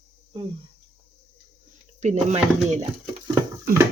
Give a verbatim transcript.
പിന്നെ മല്ലിയില.